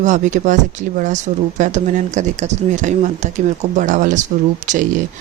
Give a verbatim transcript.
भाभी के पास एक्चुअली बड़ा स्वरूप है, तो मैंने उनका देखा तो मेरा भी मन था कि मेरे को बड़ा वाला स्वरूप चाहिए।